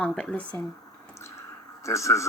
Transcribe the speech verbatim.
But listen. This is